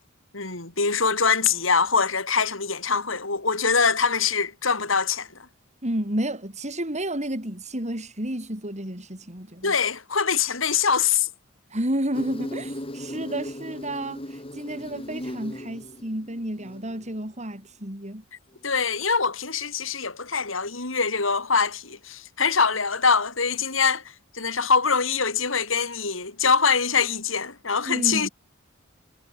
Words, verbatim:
嗯，比如说专辑呀、或者是开什么演唱会，我我觉得他们是赚不到钱的。嗯，没有，其实没有那个底气和实力去做这件事情，我觉得。对，会被前辈笑死。是的，是的，今天真的非常开心跟你聊到这个话题。对，因为我平时其实也不太聊音乐这个话题，很少聊到，所以今天真的是好不容易有机会跟你交换一下意见，然后很庆幸。嗯。